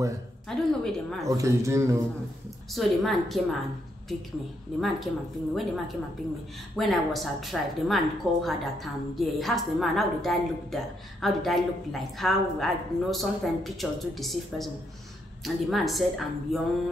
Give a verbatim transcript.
Where? I don't know where the man. Okay, you didn't know. No. So the man came and picked me. The man came and picked me. When the man came and picked me, when I was at tribe, the man called her that I'm there. He asked the man, how did I look there? How did I look like? How I you know sometimes pictures do deceive person. And the man said, I'm young.